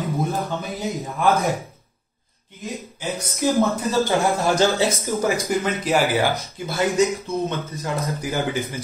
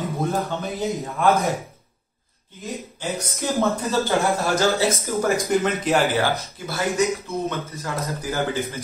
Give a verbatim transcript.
बोला हमें ये याद है कि ये एक्स के मत्थे जब चढ़ा था, जब एक्स के ऊपर एक्सपेरिमेंट किया गया कि भाई देख तू मत्थे चढ़ा है, तेरा भी डिफरेंशियल